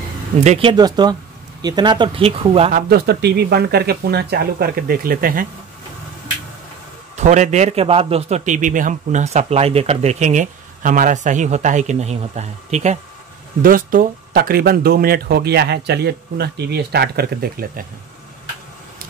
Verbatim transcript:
देखिए दोस्तों, इतना तो ठीक हुआ। अब दोस्तों टीवी बंद करके पुनः चालू करके देख लेते हैं। थोड़े देर के बाद दोस्तों टीवी में हम पुनः सप्लाई देकर देखेंगे हमारा सही होता है कि नहीं होता है। ठीक है दोस्तों, तकरीबन दो मिनट हो गया है। चलिए पुनः टीवी स्टार्ट करके देख लेते हैं।